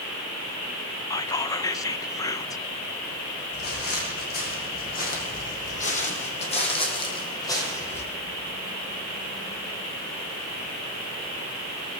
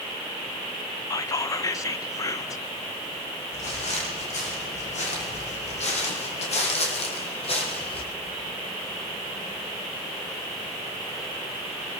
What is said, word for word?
I got a missing fruit.